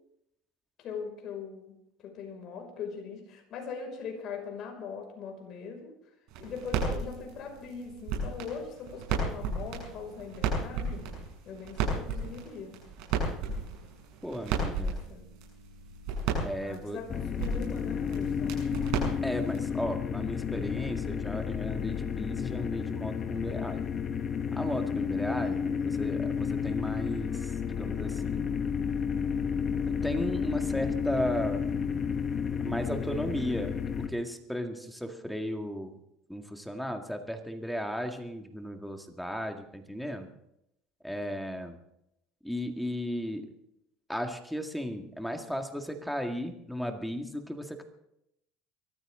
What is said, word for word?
que eu, que eu, que eu tenho moto, que eu dirijo, mas aí eu tirei carta na moto, moto mesmo, e depois eu já fui pra bis. Então hoje, se eu fosse pegar uma moto pra usar em verdade, eu nem sei se eu conseguiria. Pô, amiga. É, vou... é, mas ó, na minha experiência, eu já, eu já andei de bis, já andei de moto com embreagem. A moto com embreagem, você, você tem mais, digamos assim, tem uma certa mais autonomia, porque, por exemplo, se o seu freio não funcionar, você aperta a embreagem, diminui a velocidade, tá entendendo? É, e, e acho que, assim, é mais fácil você cair numa bis do que você